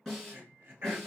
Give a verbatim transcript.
(no speech)